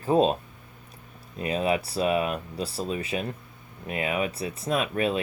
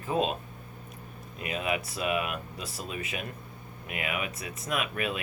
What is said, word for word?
cool. You know, that's uh, the solution. You know, it's it's not really